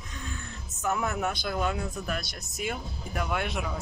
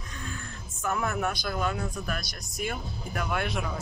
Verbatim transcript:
Самая наша главная задача. Сел и давай жрать.